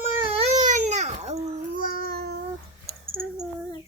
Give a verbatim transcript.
Mana Allah.